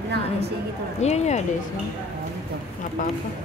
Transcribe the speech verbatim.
Nah, ada sih gitu. Iya, iya ada sih. Nggak apa-apa.